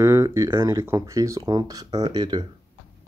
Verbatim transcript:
E et un, elle est comprise entre un et deux.